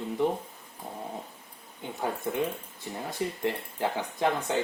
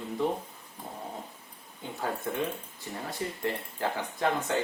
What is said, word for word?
좀도 어, 잉파이트를 진행하실 때 약간 작은 사이즈